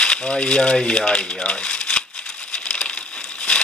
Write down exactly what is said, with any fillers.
Ai, ai, ai, ai.